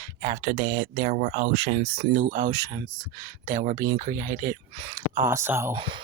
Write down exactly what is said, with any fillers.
After that, there were oceans, new oceans that were being created. Also,